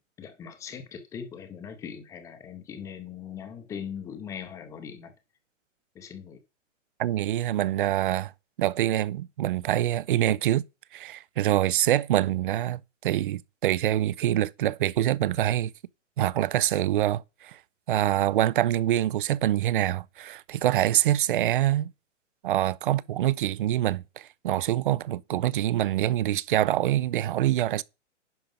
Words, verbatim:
Gặp mặt sếp trực tiếp của em để nói chuyện hay là em chỉ nên nhắn tin, gửi mail hay là gọi điện anh để xin nghỉ? Anh nghĩ là mình à, đầu tiên em mình phải email trước, rồi sếp mình á, thì tùy theo những khi lịch làm việc của sếp mình có thể, hoặc là cái sự ờ, à, quan tâm nhân viên của sếp mình như thế nào, thì có thể sếp sẽ ờ, có một cuộc nói chuyện với mình, ngồi xuống có một cuộc nói chuyện với mình giống như đi trao đổi để hỏi lý do tại